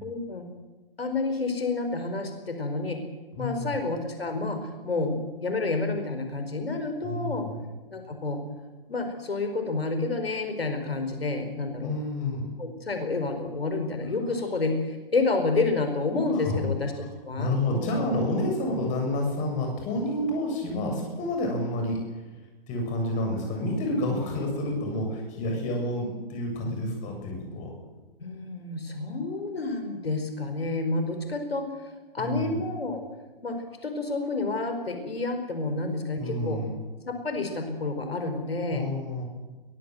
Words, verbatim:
うん、あんなに必死になって話してたのに、まあ、最後私が、まあ、もうやめろやめろみたいな感じになると、なんかこう、まあ、そういうこともあるけどね、みたいな感じで、なんだろう、こう最後笑顔で終わるみたいな、よくそこで笑顔が出るなと思うんですけど、私としては。なるほど。じゃあ、あの、お姉様の旦那さんは、当人同士はそこまであんまりっていう感じなんですかね？見てる側からすると、もうヒヤヒヤもんっていう感じですか？っていうことは。うーん、そうなんですかね。まあ、どっちかというと、姉うん。も、まあ、人とそういう風にわーって言い合っても、なんですかね、結構うん。さっぱりしたところがあるので、ああ。